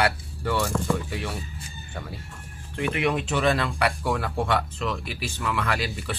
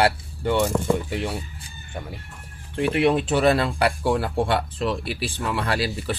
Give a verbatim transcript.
At doon, so ito yung, tama niyo. So ito yung itsura ng Patco nakuha. So it is mamahalin because